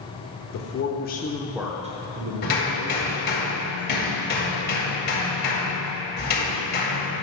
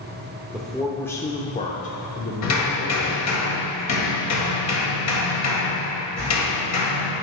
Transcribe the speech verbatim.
The four were soon embarked in the